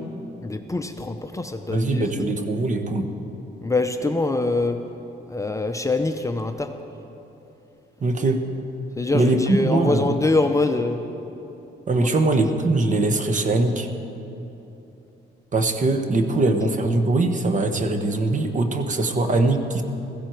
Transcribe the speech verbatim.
Des poules, c'est trop important, ça te donne. Vas-y, bah tu les trouves où les poules? Bah justement, euh, euh, chez Annick, il y en a un tas. Ok. C'est-à-dire, Mais je les poules, me moi, envoie-en deux en mode. euh, ouais, mais tu vois, moi, les poules, je les laisserai chez Annick. Parce que les poules, elles vont faire du bruit, ça va attirer des zombies, autant que ça soit Annick qui